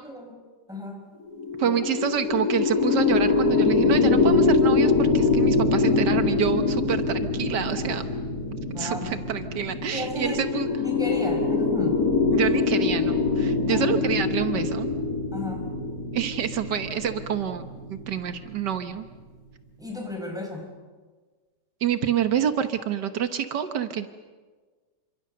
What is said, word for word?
Ajá. Fue muy chistoso y como que él se puso a llorar cuando yo le dije, no, ya no podemos ser novios porque es que mis papás se enteraron y yo súper tranquila, o sea, Ah, súper tranquila. y así Y él se puso, ni, ni quería. Ujú. yo ni quería, ¿no? Yo solo quería darle un beso. Ajá. Y eso fue, ese fue como mi primer novio. ¿Y tu primer beso? Y mi primer beso porque con el otro chico con el que